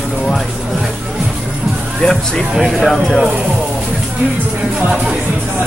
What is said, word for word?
I don't know why he's in that. Yep, see, later down the